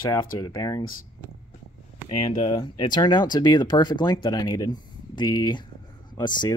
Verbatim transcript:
shaft or the bearings. And uh, it turned out to be the perfect length that I needed. The, let's see,